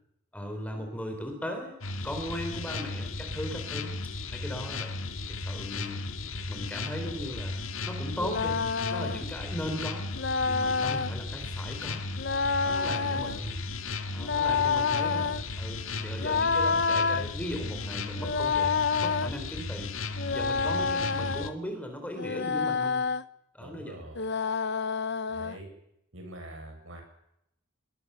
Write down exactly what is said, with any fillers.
Ừ, là một người tử tế, con ngoan của ba mẹ các thứ, các thứ. Mấy cái đó á bạn, thiệt sự mình cảm thấy giống như là nó cũng tốt đi, nó là những cái nên có, nhưng mà nó hông phải là cái phải có. Nó làm cho mình ờ, nó làm cho mình thấy là, ừ, giờ giờ những cái đó kể cả ví dụ một ngày mình mất công việc, mất khả năng kiếm tiền, giờ mình có mấy cái đó mình cũng hổng biết là nó có ý nghĩa gì với mình hông. Đó, nó vậy. Đấy, nhưng mà ngoài